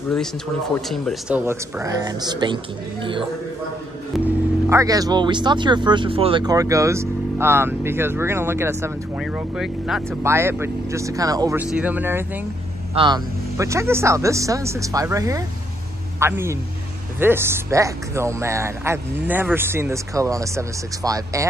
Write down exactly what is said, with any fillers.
Released in twenty fourteen, but it still looks brand spanking new. Alright guys, well we stopped here first before the car goes um, because we're gonna look at a seven twenty real quick. Not to buy it, but just to kind of oversee them and everything. Um, but check this out, this seven sixty-five right here, I mean, this spec though, man, I've never seen this color on a seven sixty-five. And